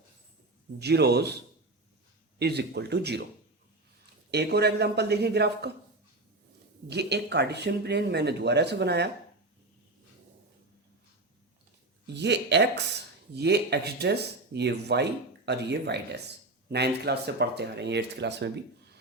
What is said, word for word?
Zeros is equal to zero. एक और example देखिए ग्राफ का। ये एक कार्टेशियन प्लेन मैंने दोबारा से बनाया। ये x, ये x डैश, ये y और ये y डैश। नाइन्थ क्लास से पढ़ते आ रहे हैं, एट्थ क्लास में भी।